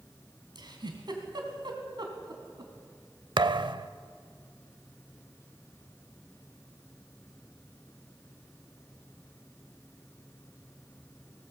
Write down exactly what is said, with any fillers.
(no speech)